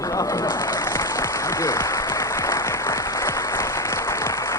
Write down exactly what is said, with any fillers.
Thank you.